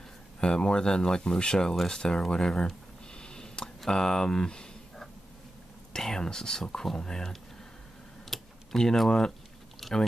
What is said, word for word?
uh, more than like Musha, Alista, or whatever. Um, damn, this is so cool, man. You know what?